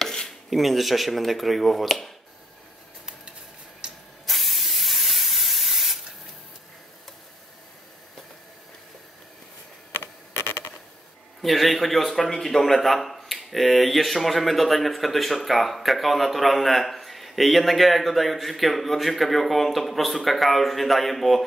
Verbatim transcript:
i w międzyczasie będę kroił owoce. Jeżeli chodzi o składniki do omleta, jeszcze możemy dodać na przykład do środka kakao naturalne. Jednak ja jak dodaję odżywkę, odżywkę białkową, to po prostu kakao już nie daję, bo